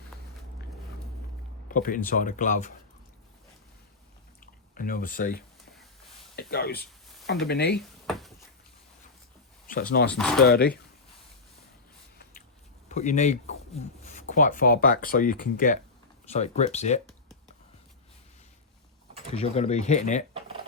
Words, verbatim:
Pop it inside a glove, and obviously it goes under my knee, so it's nice and sturdy. Put your knee quite far back so you can get, so it grips it, because you're going to be hitting it